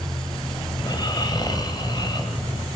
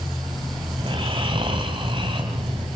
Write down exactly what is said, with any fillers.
(no speech)